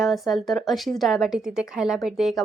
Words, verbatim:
असाल तर अशीच डाळबाटी तिथे खायला भेटते. एका